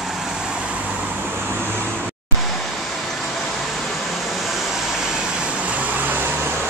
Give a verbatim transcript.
(no speech)